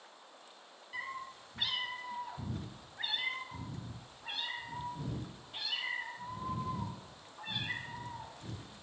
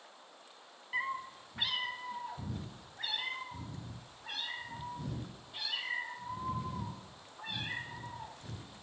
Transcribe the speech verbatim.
(no speech)